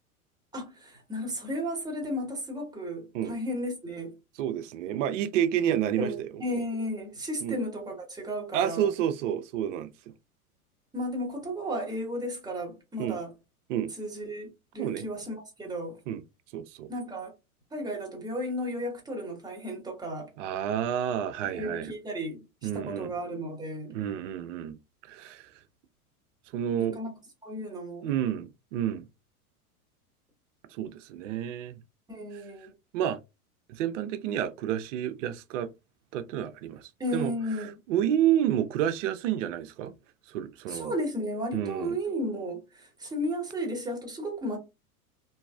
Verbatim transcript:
あ、なるそれはそれでまたすごく大うん。変ですね。そうですね。まあ、いい経験にはなりましたよ。ええシステムうん。とかが違うかあ、そうら、そうそう、そうなんですよ。まあでも言葉は英語ですから、うん。まだうん。通じる気そうね。はしますけど、うん。そうそう。なんか、海外だと病院の予約取るの大変とか、ああ、はいいろいろはい。聞いたりうしたことがんあるので、うん。うんうんうん。その、なかなかそういうのも、うん。うん。そうですね。ええまあ、全般的には暮らしやすかったっていうのはあります。でも、ええウィーンも暮らしやすいんじゃないですか？それ、その、そうですね、割とウィーうん。ンも住みやすいですし、あとすごくま